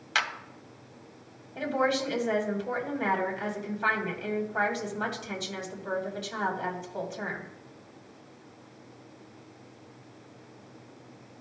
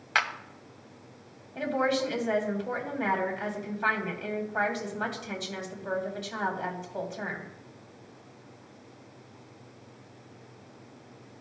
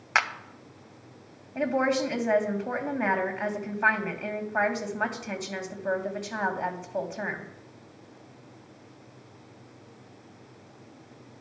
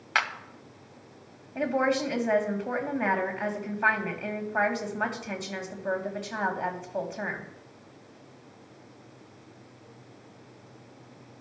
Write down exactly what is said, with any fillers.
An abortion is as important a matter as a confinement, and requires as much attention as the birth of a child at its full term.